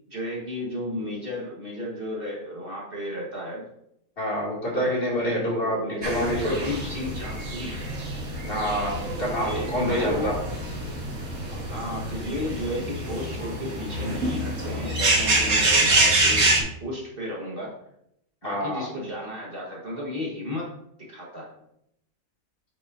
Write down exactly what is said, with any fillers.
जो है कि जो मेजर मेजर जो रह, वहाँ पे रहता है। हाँ, वो कहता है कि नहीं मैं नहीं हटूंगा, अपनी कमान नहीं छोड़ूंगा। रणजीत सिंह झांसी। हाँ, उसका नाम तो कौन नहीं जानता। तो हाँ, तो ये जो है कि पोस्ट छोड़ के पीछे नहीं हटते हैं, कहते हैं कि मैं जो है कि इसी पोस्ट पे रहूंगा, आगे हाँ, जिसको जाना है जा सकते हैं, मतलब ये हिम्मत दिखाता है।